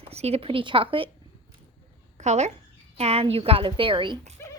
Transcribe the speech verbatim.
See the pretty chocolate color? And you got a very